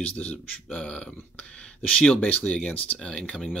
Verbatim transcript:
use the, uh, the shield basically against uh, incoming missiles.